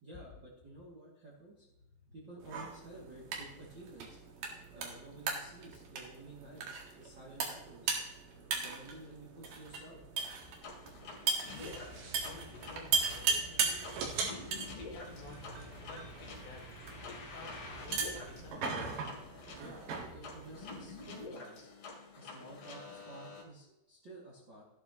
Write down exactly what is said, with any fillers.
Yeah, but you know what happens? People only celebrate big achievements. Uh, nobody sees the evening nights, the silent battles, the moments when you push yourself. Yeah, it just is a small part of spark is still a spark.